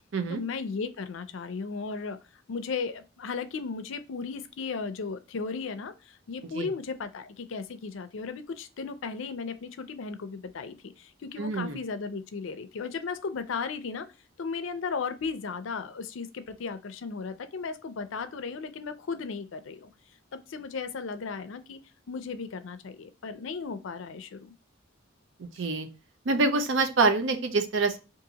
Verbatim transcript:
तो हुँ, मैं ये करना चाह रही हूँ और मुझे हालाँकि मुझे पूरी इसकी अ, जो थ्योरी है ना, ये पूरी जी। मुझे पता है कि कैसे की जाती है और अभी कुछ दिनों पहले ही मैंने अपनी छोटी बहन को भी बताई थी, क्योंकि वो हुँ, हुँ, काफ़ी हुँ। ज़्यादा रुचि ले रही थी और जब मैं उसको बता रही थी ना, तो मेरे अंदर और भी ज़्यादा उस चीज़ के प्रति आकर्षण हो रहा था कि मैं इसको बता तो रही हूँ, लेकिन मैं खुद नहीं कर रही हूँ। तब से मुझे ऐसा लग रहा है ना कि मुझे भी करना चाहिए, पर नहीं हो पा रहा है शुरू। जी, मैं बिल्कुल समझ पा रही हूँ देखिए जिस तरह स